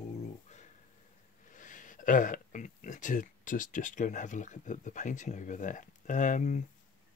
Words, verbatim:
uh, to just just go and have a look at the, the painting over there. Um,